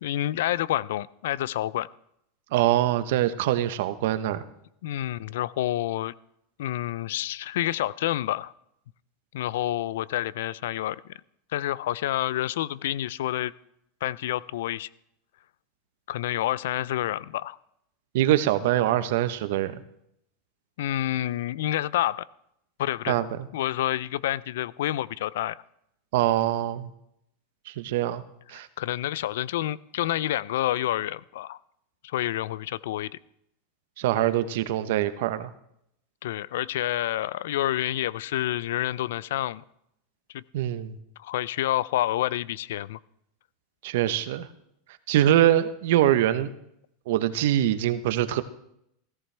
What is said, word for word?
嗯，挨着广东，挨着韶关。哦，在靠近韶关那儿。嗯，然后嗯是一个小镇吧，然后我在里边上幼儿园，但是好像人数都比你说的班级要多一些，可能有二三十个人吧。一个小班有二三十个人。嗯，应该是大班，不对不对，大班。我是说一个班级的规模比较大呀，哦，是这样。可能那个小镇就就那一两个幼儿园吧，所以人会比较多一点。小孩儿都集中在一块儿了。对，而且幼儿园也不是人人都能上，就嗯，还需要花额外的一笔钱嘛。确实。其实幼儿园我的记忆已经不是特